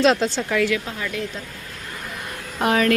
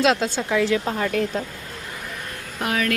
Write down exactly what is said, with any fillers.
जातात सकाळी जे पहाटे येतात आणि